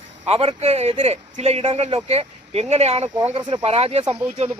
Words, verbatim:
അവർക്ക് എതിരെ ചില ഇടങ്ങളിലൊക്കെ എങ്ങനെയാണ് കോൺഗ്രസിന് പരാജയം സംഭവിച്ചതെന്ന്